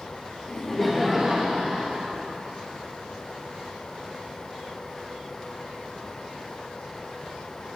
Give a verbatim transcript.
(no speech)